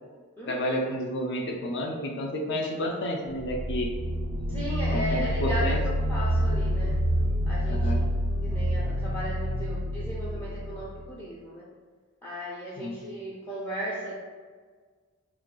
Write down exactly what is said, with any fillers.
trabalha com desenvolvimento econômico, então você conhece bastante, né? Já que Sim, é um é, ponto é ligado ao que eu importante. faço ali, né? A gente, Aham. que nem a- trabalha no desen- desenvolvimento econômico e turismo, né? Aí a Sim. gente conversa